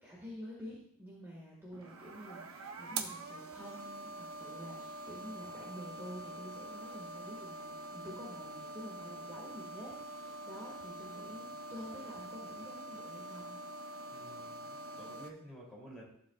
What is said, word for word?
Khả Thi mới biết, nhưng mà tôi là kiểu như là những người phổ thông, thật sự là kiểu như là bạn bè tôi thì tôi sẽ nói cho người ta biết là tôi có bầu chứ không phải là giấu gì hết. Đó thì tôi nghĩ tôi không biết là ông có nghĩ giống như vậy hay không. Tôi không biết, nhưng mà có một lần